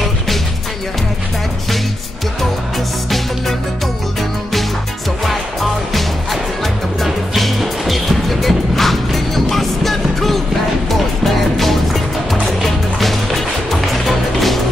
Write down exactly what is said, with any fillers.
and you had bad traits. You go to school and learn the golden rule. So why are you acting like a bloody fool? If you get hot, then you must get cool. Bad boys, bad boys. What you gonna do? What you gonna do?